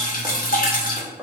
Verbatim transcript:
(no speech)